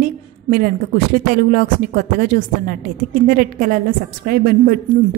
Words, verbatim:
మీరు కనుక కుష్లు తెలుగు వ్లాగ్స్ని కొత్తగా చూస్తున్నట్టయితే కింద రెడ్ కలర్లో సబ్స్క్రైబ్ అని బటన్ ఉంటుంది.